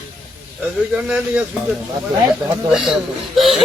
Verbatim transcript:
ওইখানে নিয়ে